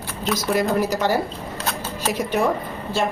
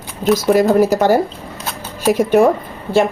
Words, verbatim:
juice করে এভাবে নিতে পারেন, সেক্ষেত্রেও জ্যাম